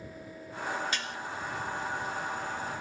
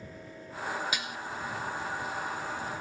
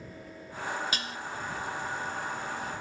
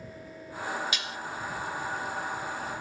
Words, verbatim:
(no speech)